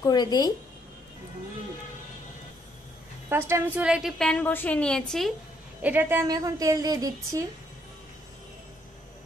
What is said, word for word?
করে দেই। ফার্স্ট আমি চুলায় একটি প্যান বসিয়ে নিয়েছি, এটাতে আমি এখন তেল দিয়ে দিচ্ছি।